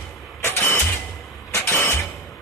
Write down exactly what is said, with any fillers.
(no speech)